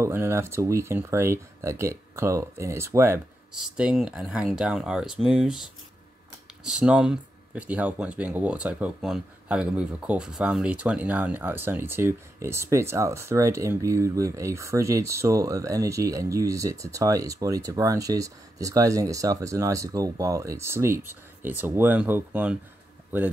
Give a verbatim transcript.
potent enough to weaken prey that get caught in its web. Sting and Hang Down are its moves. Snom, fifty health points, being a water type Pokemon, having a move of Call for Family, twenty-nine out of seventy-two. It spits out thread imbued with a frigid sort of energy and uses it to tie its body to branches, disguising itself as an icicle while it sleeps. It's a worm Pokemon with a